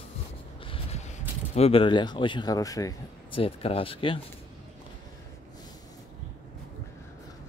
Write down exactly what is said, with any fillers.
Выбрали очень хороший цвет краски.